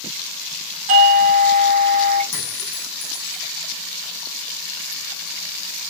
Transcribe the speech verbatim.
(no speech)